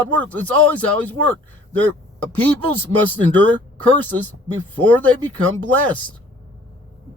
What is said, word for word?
works. It's always how he's worked. Their peoples must endure curses before they become blessed.